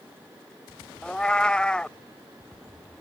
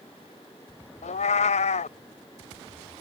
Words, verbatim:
Ah!